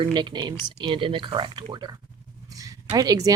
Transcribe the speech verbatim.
nicknames and in the correct order. All right, example.